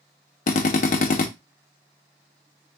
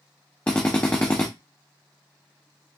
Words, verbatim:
(no speech)